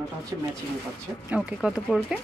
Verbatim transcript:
এটা হচ্ছে ম্যাচিং পাচ্ছে। ওকে, কত পড়বে?